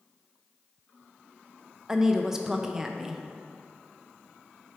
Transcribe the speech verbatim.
Anita was plucking at me.